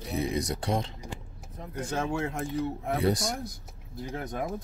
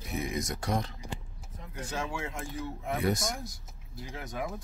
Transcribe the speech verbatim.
Here is a car. Is that where how you advertise? Yes. Do you guys advertise?